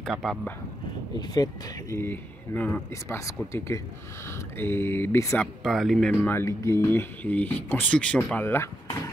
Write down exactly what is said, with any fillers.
capable et fait et dans espace côté que et Bessap lui-même a gagné et construction par là